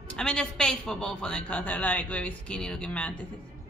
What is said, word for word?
I mean, there's space for both of them because they're like very skinny looking mantises.